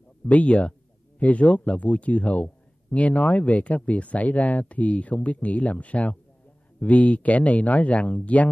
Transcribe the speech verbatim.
Bấy giờ, Hê-rốt là vua chư hầu, nghe nói về các việc xảy ra thì không biết nghĩ làm sao. Vì kẻ này nói rằng dân